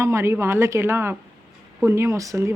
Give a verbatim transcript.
మరి వాళ్ళకి ఎలా పుణ్యం వస్తుంది,